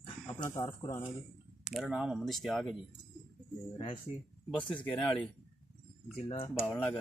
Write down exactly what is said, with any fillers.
अपना तारफ कराना जी। मेरा नाम मोहम्मद इश्तियाक है जी। रहसी बस्ती सकैरें वाली, जिला बावलनगर।